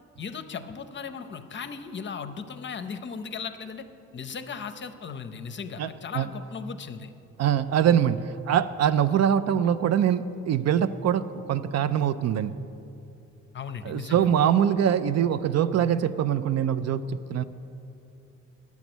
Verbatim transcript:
ఏదో చెప్పబోతున్నారేమో అనుకున్నాను. కానీ ఇలా అడ్డుతున్నాయి అందుకే ముందుకెళ్ళట్లేదంటే నిజంగా హాస్యాస్పదమండి. నిజంగా ఆ! నాకు చాలా ఆ! గొప్ప నవ్వొచ్చింది. ఆ! అదనమాట. ఆ ఆ నవ్వు రావటంలో కూడా నేను ఈ బిల్డప్ కూడా కొంత కారణమవుతుందండి. అవునండి. సో, నిజంగా. మామూలుగా ఇది ఒక జోక్‌లాగా చెప్పామనుకోండి. నేనొక జోక్ చెప్తున్నాను.